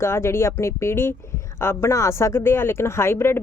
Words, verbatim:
ਆ ਜਿਹੜੀ ਆਪਣੀ ਪੀੜੀ ਬਣਾ ਸਕਦੇ ਆ, लेकिन हाईब्रिड